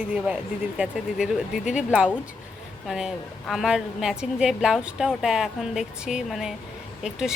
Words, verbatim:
দিদি দিদির কাছে দিদির দিদিরই ব্লাউজ, মানে আমার ম্যাচিং যে ব্লাউজটা ওটা এখন দেখছি মানে একটু